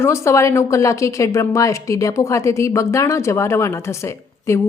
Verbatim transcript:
રોજ સવારે નવ કલાકે ખેડબ્રહ્મા એસટી ડેપો ખાતેથી બગદાણા જવા રવાના થશે તેવું